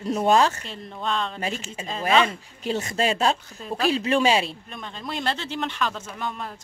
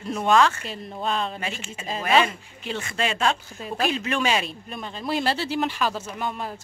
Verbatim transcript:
النوار، كاين النوار ماريك الالوان، كاين الخضيضر وكاين البلو مارين. البلو مارين المهم هذا ديما حاضر زعما